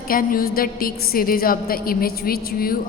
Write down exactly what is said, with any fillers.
can use the tick series of the image which you